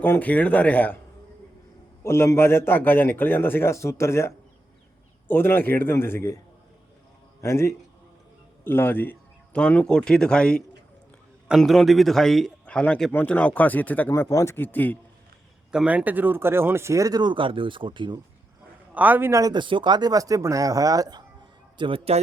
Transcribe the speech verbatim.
ਕੌਣ ਖੇਡਦਾ ਰਿਹਾ, ਉਹ ਲੰਬਾ ਜਿਹਾ ਧਾਗਾ ਜਿਹਾ ਨਿਕਲ ਜਾਂਦਾ ਸੀਗਾ, ਸੂਤਰ ਜਿਹਾ, ਉਹਦੇ ਨਾਲ ਖੇਡਦੇ ਹੁੰਦੇ ਸੀਗੇ। ਹਾਂਜੀ ਲਓ ਜੀ, ਤੁਹਾਨੂੰ ਕੋਠੀ ਦਿਖਾਈ, ਅੰਦਰੋਂ ਦੀ ਵੀ ਦਿਖਾਈ। ਹਾਲਾਂਕਿ ਪਹੁੰਚਣਾ ਔਖਾ ਸੀ, ਇੱਥੇ ਤੱਕ ਮੈਂ ਪਹੁੰਚ ਕੀਤੀ। ਕਮੈਂਟ ਜ਼ਰੂਰ ਕਰਿਓ, ਹੁਣ ਸ਼ੇਅਰ ਜ਼ਰੂਰ ਕਰ ਦਿਓ ਇਸ ਕੋਠੀ ਨੂੰ। ਆਹ ਵੀ ਨਾਲੇ ਦੱਸਿਓ ਕਾਹਦੇ ਵਾਸਤੇ ਬਣਾਇਆ ਹੋਇਆ ਚਵੱਚਾ